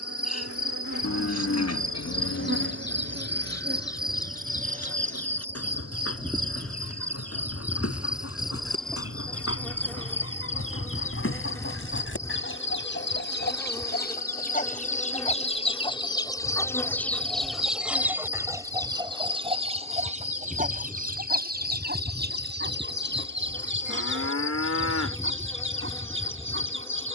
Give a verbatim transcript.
(no speech)